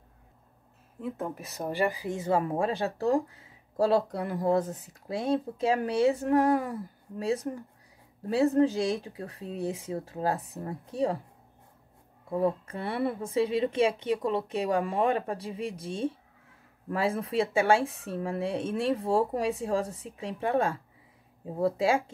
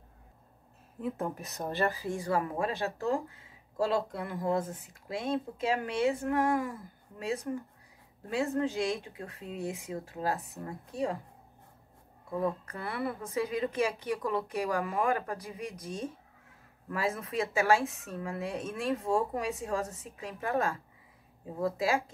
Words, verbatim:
Então, pessoal, já fiz o amora, já tô colocando rosa ciclém, porque é a mesma, mesmo, do mesmo jeito que eu fiz esse outro lacinho aqui, ó. Colocando, vocês viram que aqui eu coloquei o amora para dividir, mas não fui até lá em cima, né? E nem vou com esse rosa ciclém pra lá. Eu vou até aqui.